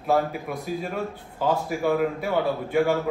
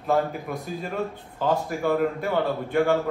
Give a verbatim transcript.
ఇట్లాంటి procedure fast recovery ఉంటే వాళ్ళ ఉద్యోగాలు